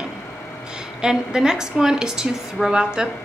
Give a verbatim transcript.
And the next one is to throw out the